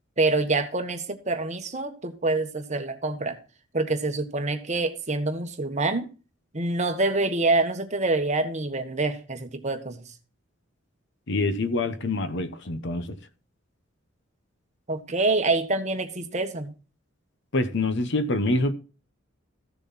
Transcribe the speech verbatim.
pero ya con ese permiso tú puedes hacer la compra, porque se supone que siendo musulmán no debería, no se te debería ni vender ese tipo de cosas. Y es igual que en Marruecos, entonces. Ok, ahí también existe eso. Pues no sé si el permiso,